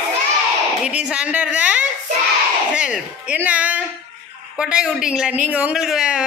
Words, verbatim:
It is under the self. என்ன கொட்டாய் விட்டீங்களா நீங்கள் உங்களுக்கு